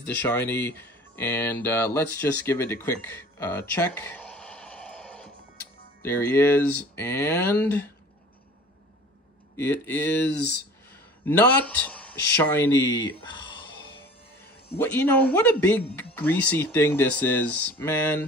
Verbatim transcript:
the shiny, and uh, let's just give it a quick uh, check. There he is, and it is not shiny. What, you know, what a big greasy thing this is, man.